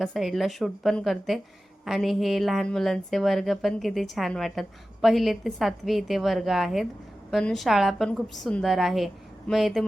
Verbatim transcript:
एका साईडला शूट पण करते आणि हे लहान मुलांचे वर्ग पण किती छान वाटत. पहिले ते सातवी इथे वर्ग आहेत, पण शाळा पण खूप सुंदर आहे. मग इथे